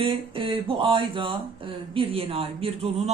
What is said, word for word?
E, bu ayda e, bir yeni ay, bir dolunay